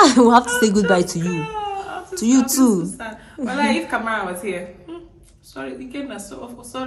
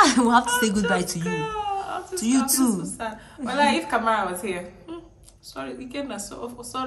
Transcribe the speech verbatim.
I will have to say goodbye to you. To you too. Well, like if Kamara was here. Sorry, again, sorry.